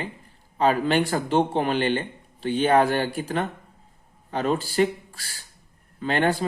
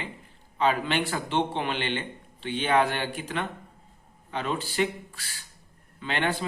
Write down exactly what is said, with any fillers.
और मैं साथ दो कॉमन ले ले तो ये आ जाएगा कितना रूट सिक्स माइनस में